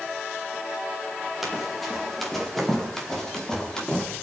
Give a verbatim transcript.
(no speech)